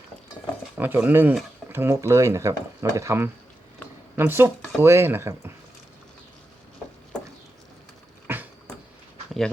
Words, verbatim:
เราจะนึ่งทั้งหมดเลยนะครับเราจะทำน้ำซุปตัวเองนะครับ